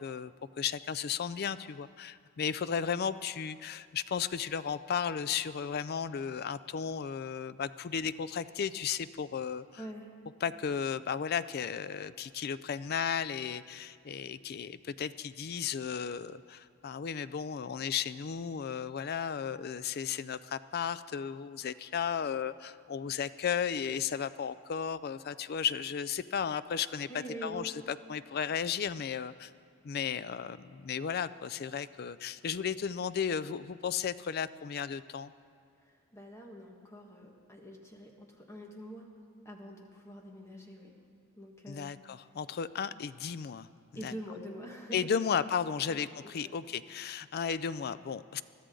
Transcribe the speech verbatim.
heu, pour que chacun se sente bien, tu vois? Mais il faudrait vraiment que tu je pense que tu leur en parles sur, heu, vraiment le un ton, heu, bah, cool et décontracté, tu sais? Pour, heu, Ouais. pour pas que, bah, voilà, que qu'ils qu'ils le prennent mal et et qui peut-être qu'ils disent, heu: «Bah, oui, mais bon, heu, on est chez nous, heu, voilà, heu, c'est c'est notre appart, heu, vous vous êtes là, heu, on vous accueille et ça va pas encore», heu, enfin, tu vois? Je je sais pas, hein, après je connais pas tes Oui, oui, parents, je sais pas oui. comment ils pourraient réagir, mais heu mais heu, mais voilà, quoi, c'est vrai que je voulais te demander, heu, vous vous pensez être là combien de temps? Bah, là, on a encore, heu, allez, je dirais entre un et deux mois avant de pouvoir déménager, oui. Donc heu D'accord, entre un et dix mois? et deux D'accord mois, deux mois. et deux mois, pardon, j'avais compris, OK, un et deux mois, bon.